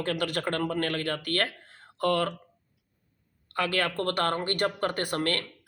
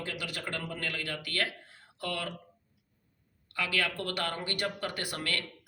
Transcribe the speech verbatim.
के अंदर जकड़न बनने लग जाती है। और आगे आपको बता रहा हूँ कि जप करते समय